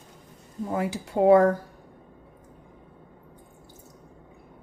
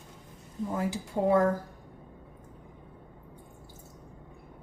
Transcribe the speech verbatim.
I'm going to pour